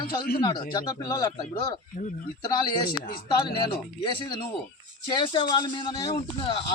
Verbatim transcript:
చదువుతున్నాడు జత పిల్లలు అట్లా. ఇప్పుడు విత్తనాలు వేసి ఇస్తాను నేను, వేసేది నువ్వు, చేసే వాళ్ళ మీదనే ఉంటుంది.